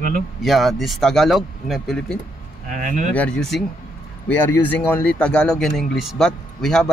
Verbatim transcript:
Tagalog? Yeah, this Tagalog in Philippines. Uh, we are using we are using only Tagalog and English, but we have